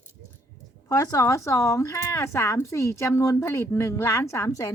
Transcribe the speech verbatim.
พศสองห้าสามสี่จำนวนผลิตหนึ่งล้านสามแสน